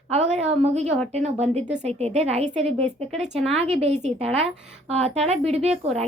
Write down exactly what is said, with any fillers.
ಆವಾಗ ಮಗುಗೆ ಹೊಟ್ಟೆ ನೋವು ಬಂದಿದ್ದು ಸಹಿತ ಇದೆ. ರೈಸಲ್ಲಿ ಬೇಯಿಸ್ಬೇಕಾದ್ರೆ ಚೆನ್ನಾಗಿ ಬೇಯಿಸಿ ತಳ ತಳ ಬಿಡಬೇಕು. ರೈ